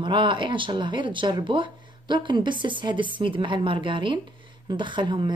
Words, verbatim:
رائع ان شاء الله، غير تجربوه. درك نبسس هذا السميد مع المارغرين، ندخلهم